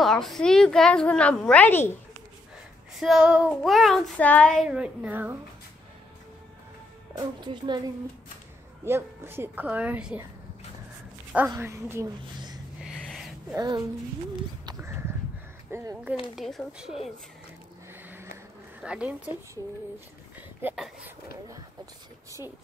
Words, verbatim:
I'll see you guys when I'm ready. So we're outside right now. Oh, there's nothing. Yep, see the cars. Yeah. Oh, demons. Um, I'm gonna do some shades. I didn't say shades. Yeah, I swear I just said shades.